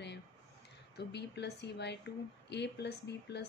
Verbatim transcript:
हैं तो B plus C Y to, A plus B plus